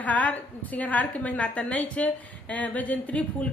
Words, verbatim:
हार सिंगरहार के मेहनत नहीं छे, बेजंतरी फूल